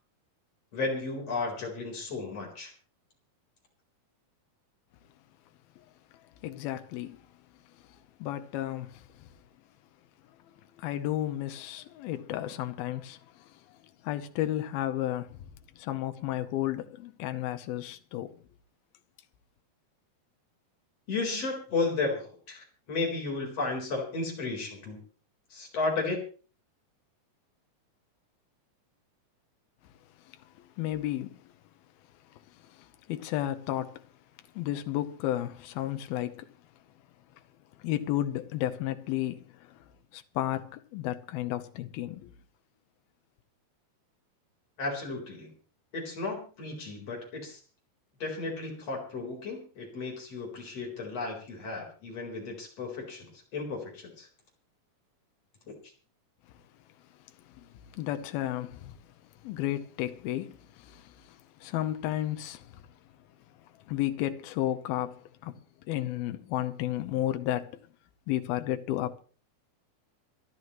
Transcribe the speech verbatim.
when you are juggling so much. Exactly. But um, I do miss it uh, sometimes. I still have uh, some of my old canvases though. You should pull them out. Maybe you will find some inspiration to start again. Maybe it's a thought. This book uh, sounds like it would definitely spark that kind of thinking. Absolutely. It's not preachy, but it's definitely thought provoking. It makes you appreciate the life you have, even with its perfections, imperfections. That's a great takeaway. Sometimes we get so caught up in wanting more that we forget to up